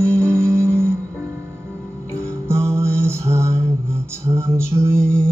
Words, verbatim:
너의 삶의 참주인